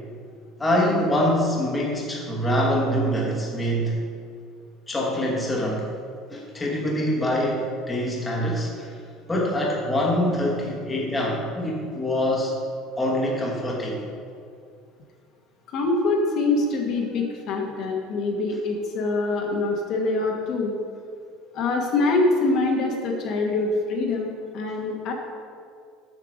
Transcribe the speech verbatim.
I once mixed ramen noodles with chocolate syrup, terribly by day standards, but at one thirty a m it was oddly comforting. Comfort seems to be big factor. Maybe it's a nostalgia too. Uh, snacks remind us the childhood freedom, and